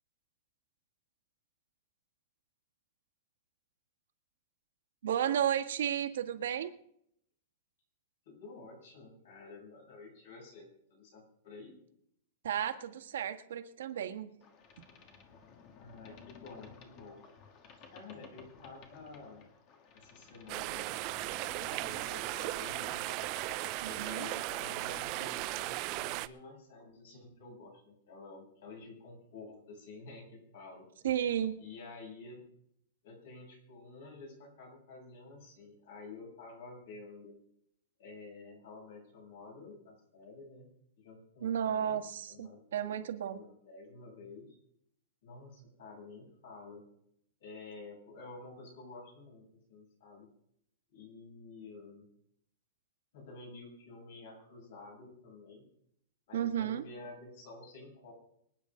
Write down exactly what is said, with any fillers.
Boa noite, tudo bem? Tudo ótimo, cara. Boa noite. E você? Tudo certo por aí? Tá, tudo certo por aqui também. Ai, que bom, que bom. Cara, eu tava essa semana estudando Uhum. e aí comecei a ver umas séries assim que eu gosto, né? Aquela, aquelas de conforto, assim, né? Que falo. Sim. E aí eu tenho, tipo, umas vezes pra cada ocasião assim. Aí eu tava vendo é, How I Met Your Mother, a série, né? Junto com Friends, eu Nossa, é maratono muito bom. quando eu pego uma vez. Nossa, cara, nem fala. É, é uma coisa que eu gosto muito, assim, sabe? E eu também vi o filme A Cruzada também, mas eu quero Uhum. ver a versão sem corte,